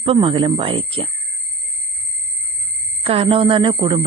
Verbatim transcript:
ഇപ്പം മകലം പാലിക്കുക. കാരണമെന്ന് പറഞ്ഞാൽ കുടുംബ